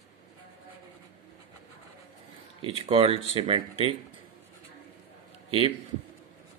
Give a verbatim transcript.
is called symmetric if